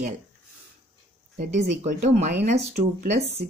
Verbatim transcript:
L. That is equal to minus two plus six